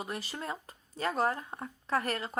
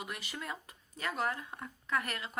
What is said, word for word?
do investimento. E agora a carreira